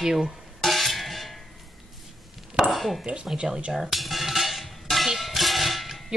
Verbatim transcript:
you. Oh, there's my jelly jar. Keep